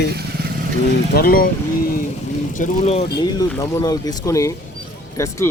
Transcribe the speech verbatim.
త్వరలో ఈ ఈ చెరువులో నీళ్లు నమూనాలు తీసుకొని టెస్టులు